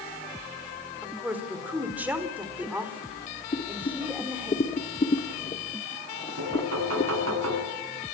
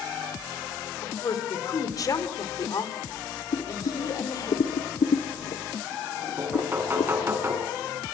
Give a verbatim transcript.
First, the crew jumped off the ark and he and the husband